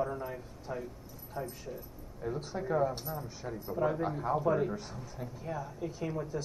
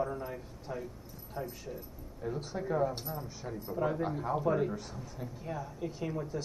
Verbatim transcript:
butter knife type type shit. It looks like a, not a machete, but, but what, a halberd or something. Yeah, it came with this